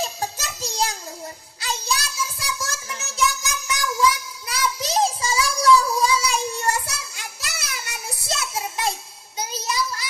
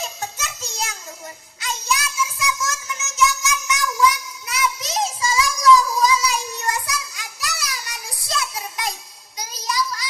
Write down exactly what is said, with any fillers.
pekerti yang luhur. Ayat tersebut menunjukkan bahwa Nabi Shallallahu Alaihi Wasallam adalah manusia terbaik. Beliau